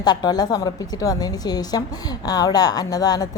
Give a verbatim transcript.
തട്ടവെല്ലാം സമർപ്പിച്ചിട്ട് വന്നതിന് ശേഷം അവിടെ അന്നദാനത്തിന്